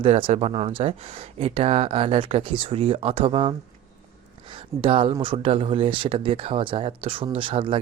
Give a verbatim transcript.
দুধের আচার বানানো যায়। এটা লেটকা খিচুড়ি অথবা ডাল, মসুর ডাল হলে সেটা দিয়ে খাওয়া যায়, এত সুন্দর স্বাদ লাগে।